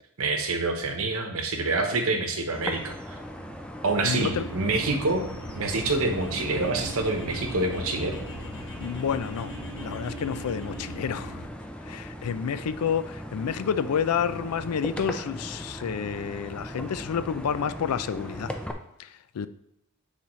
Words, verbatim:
Me sirve Oceanía, me sirve África y me sirve América. Aún No te... así, México, me has dicho de mochilero, ¿has estado en México de mochilero? Bueno, no, la verdad es que no fue de mochilero. En México, en México te puede dar más mieditos, se- la gente se suele preocupar más por la seguridad.